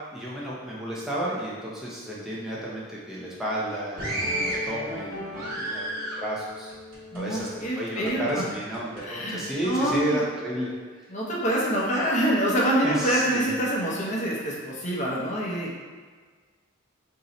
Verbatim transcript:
y yo me no me molestaba, y entonces sentía inmediatamente que la espalda, el abdomen, los brazos, a veces No, hasta el qué cuello, la cara se feo. me llenaban de ronchas. Sí, sí, sí, No, era terrible. no te puedes enojar. O sea, más bien puedes tener Sí. ciertas emociones, este, explosivas, ¿no? Y